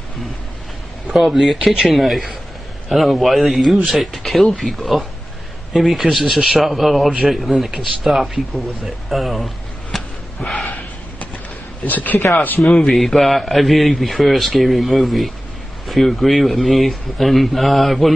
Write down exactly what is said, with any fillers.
Probably a kitchen knife. I don't know why they use it to kill people. Maybe because it's a sharper object and then it can stab people with it. I don't know. It's a kick-ass movie, but I really prefer a scary movie. If you agree with me, then uh, I wouldn't